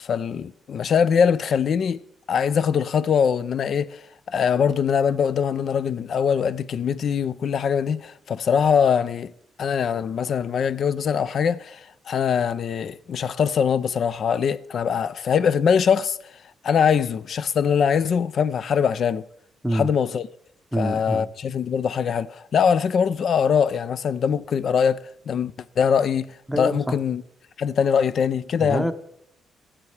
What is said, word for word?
فالمشاعر دي هي اللي بتخليني عايز اخد الخطوه، وان انا ايه، آه برضو ان انا ابان بقى قدامها ان انا راجل من الاول وقد كلمتي وكل حاجه من دي. فبصراحه يعني انا يعني مثلا لما اجي اتجوز مثلا او حاجه، انا يعني مش هختار صالونات بصراحه. ليه؟ انا بقى هيبقى في دماغي شخص انا عايزه، الشخص ده اللي انا عايزه، فاهم؟ هحارب عشانه لحد امم. ما اوصل. امم. فشايف ان دي برضه حاجه حلوه. لا وعلى فكره برضه بتبقى اراء، يعني مثلا ده ممكن يبقى رايك، ده ده رايي، ده ايوه صح. ممكن حد تاني راي تاني كده يعني. وهي